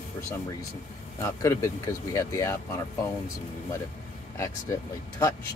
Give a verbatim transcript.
for some reason. Now, it could have been because we had the app on our phones and we might have accidentally touched